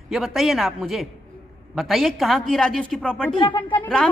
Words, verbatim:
ये बताइए ना आप मुझे, बताइए कहाँ की इरादी उसकी प्रॉपर्टी? राम